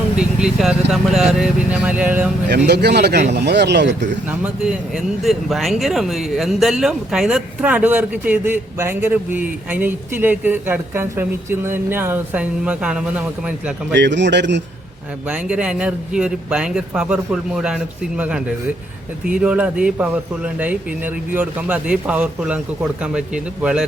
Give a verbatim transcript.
ഇംഗ്ലീഷുകാര്, തമിഴുകാര്, പിന്നെ മലയാളം, എന്തൊക്കെ നടക്കാണ് നമ്മുടെ കേരള ലോകത്ത്. നമുക്ക് എന്ത് ഭയങ്കര എന്തെല്ലാം കൈനത്ര അടിവർക്ക് ചെയ്ത് ഭയങ്കര അതിനെ ഇറ്റിലേക്ക് കടക്കാൻ ശ്രമിച്ചെന്ന് തന്നെ ആ സിനിമ കാണുമ്പോൾ നമുക്ക് മനസ്സിലാക്കാൻ പറ്റും. ഭയങ്കര എനർജി, ഒരു ഭയങ്കര പവർഫുൾ മൂഡാണ് സിനിമ കണ്ടത്. തീരോളം അതേ പവർഫുൾ ഉണ്ടായി. പിന്നെ റിവ്യൂ കൊടുക്കുമ്പോൾ അതേ പവർഫുൾ നമുക്ക് കൊടുക്കാൻ പറ്റിയത് വളരെ